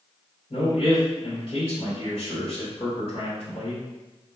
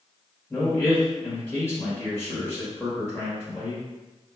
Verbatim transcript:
No if in the case, my dear sir, said Burger triumphantly.